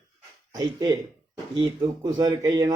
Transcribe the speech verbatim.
అయితే ఈ తుక్కు సరికయ్యిన